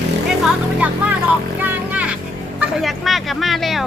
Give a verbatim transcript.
ไอ้สองก็ไม่อยากมากหรอกย่างอ่ะไม่อยากมากกับมาแล้ว